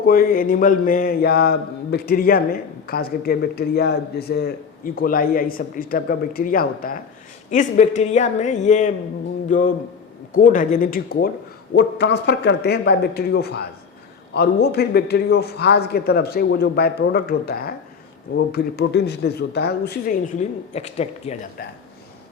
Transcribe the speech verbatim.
कोई एनिमल में या बैक्टीरिया में, खास करके बैक्टीरिया जैसे ई कोलाई या इस सब इस टाइप का बैक्टीरिया होता है, इस बैक्टीरिया में ये जो कोड है जेनेटिक कोड वो ट्रांसफ़र करते हैं बाय बैक्टीरियोफाज, और वो फिर बैक्टीरियोफाज के तरफ से वो जो बाय प्रोडक्ट होता है वो फिर प्रोटीन सिंथेसिस होता है, उसी से इंसुलिन एक्सट्रैक्ट किया जाता है।